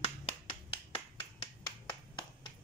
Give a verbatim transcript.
(no speech)